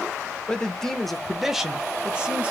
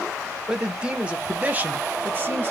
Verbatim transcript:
by the demons of perdition that seems